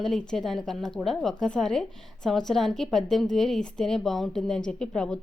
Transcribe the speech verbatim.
వందలు ఇచ్చేదానికన్నా కూడా ఒక్కసారి సంవత్సరానికి పద్దెనిమిది వేలు ఇస్తేనే బాగుంటుంది అని చెప్పి ప్రభుత్వం